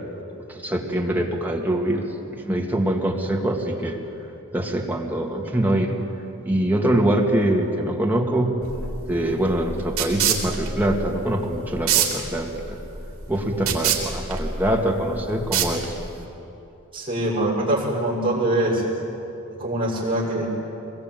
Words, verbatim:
septiembre, época de lluvias. Me diste un buen consejo, así que ya sé cuándo no ir. Y otro lugar que, que no conozco, de, bueno, de nuestro país es Mar del Plata. No conozco mucho la costa atlántica. ¿Vos fuiste a Mar, a Mar del Plata? ¿Conocés cómo es? Sí, Mar del Plata fue un montón de veces. Es como una ciudad que